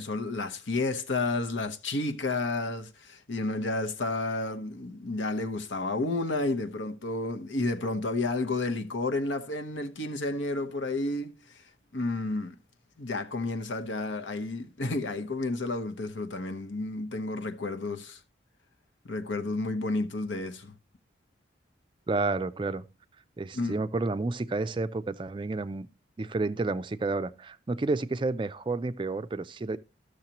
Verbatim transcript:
son las fiestas, las chicas, y uno ya está, ya le gustaba una y de pronto, y de pronto había algo de licor en la, en el quinceañero por ahí. mm, ya comienza, ya ahí, ahí comienza la adultez, pero también tengo recuerdos, recuerdos muy bonitos de eso. Claro, claro. Este, yo me Mm, acuerdo la música de esa época también era mu- diferente a la música de ahora. No quiero decir que sea mejor ni peor, pero sí era